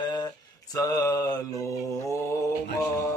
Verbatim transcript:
Saloma.